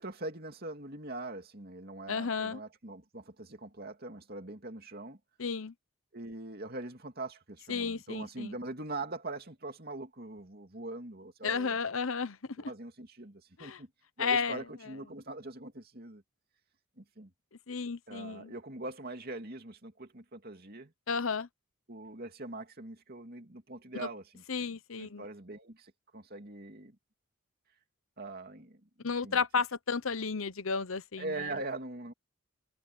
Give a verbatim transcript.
trafegue nessa no limiar, assim, né, ele não é ele não Aham. é, tipo, uma uma fantasia completa, é uma história bem pé no chão, Sim. e é o realismo fantástico que eles chamam, né. Sim, Então, sim, assim, sim. mas aí do nada aparece um troço maluco vo voando, ou sei lá, Aham, aham. não faz nenhum sentido, assim. E aí a É, história continua é. como se nada tivesse acontecido. Enfim. Sim, Ah, sim. eu como gosto mais de realismo, assim, não curto muito fantasia, Aham. o Garcia Marques pra mim fica no no ponto No ideal, assim, porque sim, são sim. histórias bem que você consegue ah, Não enfim, você ultrapassa tanto a linha, digamos assim, É, né. é, não